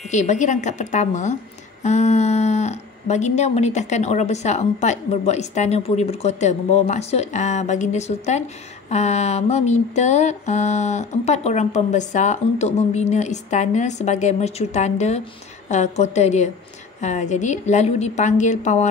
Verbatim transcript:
Okey, bagi rangkap pertama, uh, Baginda memerintahkan orang besar empat berbuat istana puri berkota, membawa maksud uh, Baginda Sultan uh, meminta uh, empat orang pembesar untuk membina istana sebagai mercu tanda uh, kota dia. Uh, jadi lalu dipanggil pawara